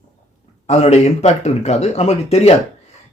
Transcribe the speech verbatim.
அதனுடைய இம்பேக்ட் இருக்காது, நமக்கு தெரியாது.